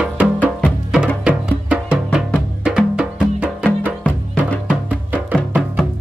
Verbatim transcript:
(no speech)